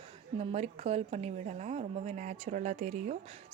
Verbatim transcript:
இந்த மாதிரி கேர்ள் பண்ணி விடலாம். ரொம்பவே நேச்சுரலாக தெரியும்.